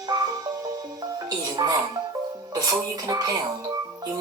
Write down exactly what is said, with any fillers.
Even then, before you can appeal,